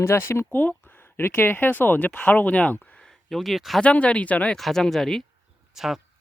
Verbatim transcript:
감자 심고 이렇게 해서 이제 바로 그냥 여기 가장자리 있잖아요. 가장자리. 자,